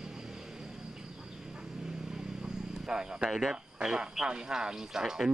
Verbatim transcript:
ใช่ครับแต่เด็ดไอ้ข้างนี้ห้ามีสาม